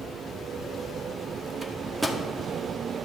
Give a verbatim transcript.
(no speech)